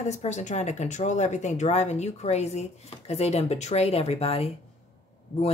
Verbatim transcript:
This person trying to control everything, driving you crazy because they done betrayed everybody.